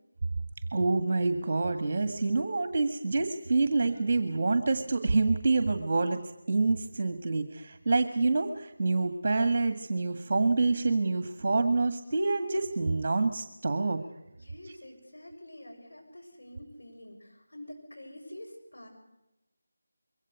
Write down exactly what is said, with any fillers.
Oh my god, yes. You know what? It's just feel like they want us to empty our wallets instantly. Like, you know, new palettes, new foundation, new formulas, they are just non-stop. Yes, exactly. I have the same feeling. And the craziest part